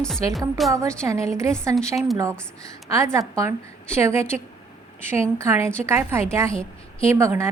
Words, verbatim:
Welcome to our channel grace sunshine blogs. आज आपण शेवग्याची शेंग खाण्याचे काय फायदे आहेत हे बघणार